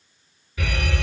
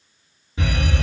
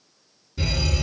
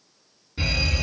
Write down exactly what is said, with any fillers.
(no speech)